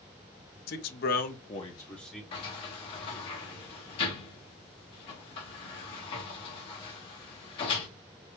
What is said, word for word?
Six brown points were seen.